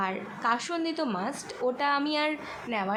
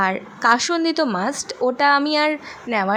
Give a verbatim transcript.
আর কাসুন্দি তো মাস্ট, ওটা আমি আর নেওয়ার